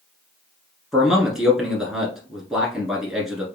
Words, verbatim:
For a moment, the opening of the hut was blackened by the exit of